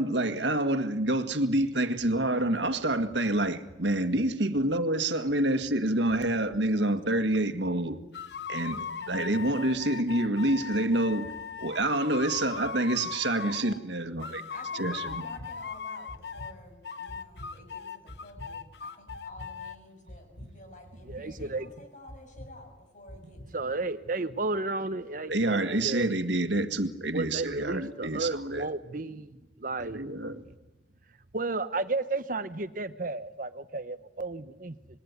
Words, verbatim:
Like, I don't want to go too deep thinking too hard on it. I'm starting to think like, man, these people know it's something in that shit that's gonna have niggas on thirty-eight mode. And like they want this shit to get released because they know, well, I don't know, it's something, I think it's some shocking shit in there that's gonna make this chair shit. Yeah, they said they So they they voted on it. And they, they already they said they did that too. They did say they already did some of that. Won't be like. Well, I guess they trying to get that passed. Like, okay, before we release it,